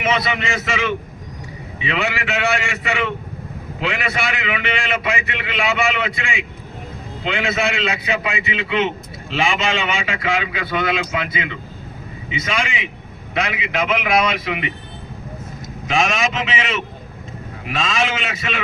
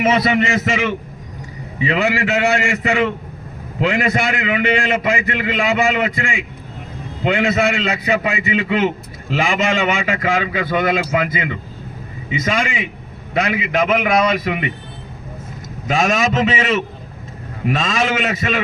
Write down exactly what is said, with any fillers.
మోసం చేస్తారు, ఎవరిని దగా చేస్తారు. పోయినసారి రెండు వేల పైచీలకు లాభాలు వచ్చినాయి, పోయినసారి లక్ష పైచీలకు లాభాల వాటా కార్మిక సోదరులకు పంచిండ్రు. ఈసారి దానికి డబల్ రావాల్సి ఉంది. దాదాపు మీరు నాలుగు లక్షల